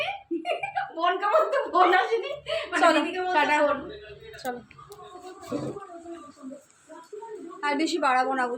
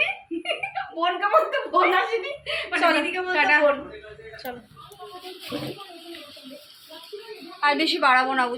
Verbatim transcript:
বোনকে বলতে বোন আসেনি, মানে দিদিকে বলতে বোন। চলো আর বেশি বাড়াবো না।